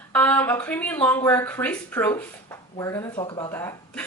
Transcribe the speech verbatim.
Um, a creamy longwear crease proof. We're gonna talk about that.